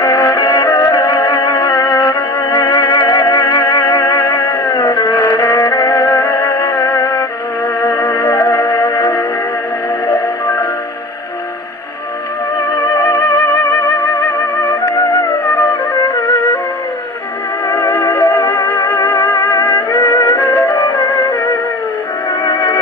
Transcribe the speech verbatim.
(no speech)